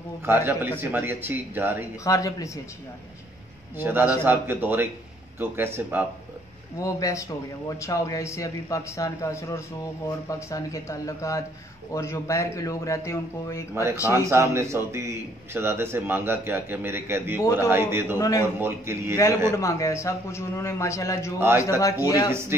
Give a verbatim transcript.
खारजा policy हमारी अच्छी जा रही है, खारजा पॉलिसी अच्छी जा रही है। शहजादा साहब के दौरे को कैसे आप? वो बेस्ट हो गया, वो अच्छा हो गया। इससे अभी पाकिस्तान का असर और सूख और पाकिस्तान के ताल्लुकात और जो बाहर के लोग रहते हैं उनको एक हमारे खान साहब ने सऊदी शहजादे से मांगा क्या कि मेरे कैदियों को रिहाई दे दो और मुल्क के लिए वेल गुड मांगा है, सब कुछ उन्होंने माशाल्लाह जो इस दफा किया।